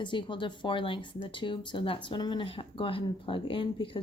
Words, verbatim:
is equal to four lengths of the tube. So that's what I'm going to go ahead and plug in, because